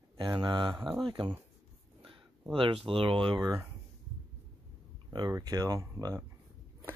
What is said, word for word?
And uh, I like them. Well, there's a little over overkill, but